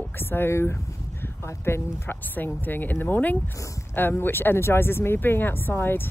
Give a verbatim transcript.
So I've been practicing doing it in the morning, um, which energizes me. Being outside